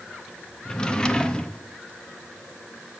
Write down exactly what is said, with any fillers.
(no speech)